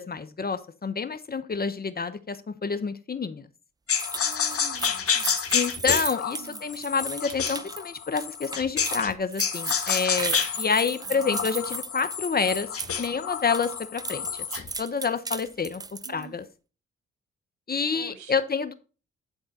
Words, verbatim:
mais grossas são bem mais tranquilas de lidar do que as com folhas muito fininhas. Então, isso tem me chamado muita atenção, principalmente por essas questões de pragas, assim. Eh, e aí, por exemplo, eu já tive quatro eras, nenhuma delas foi pra frente, assim, todas elas faleceram por pragas. E Poxa. eu tenho